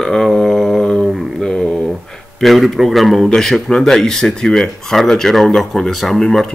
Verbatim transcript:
ბევრი პროგრამა უნდა შექმნან და ისეთივე მხარდაჭერა უნდა ჰქონდეს ამ მიმართულებით.